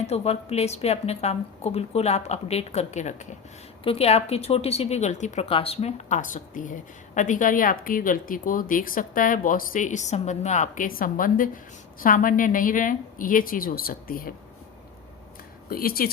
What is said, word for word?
तो work place पे अपने काम को बिल्कुल आप अपडेट करके रखें, क्योंकि आपकी छोटी सी भी गलती प्रकाश में आ सकती है। अधिकारी आपकी गलती को देख सकता है, बॉस से इस संबंध में आपके संबंध सामान्य नहीं रहे, ये चीज़ हो सकती है। तो इस चीज़